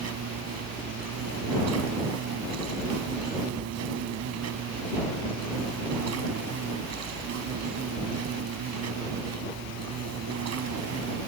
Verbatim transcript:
(no speech)